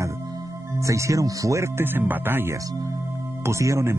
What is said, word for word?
se hicieron fuertes en batallas, pusieron en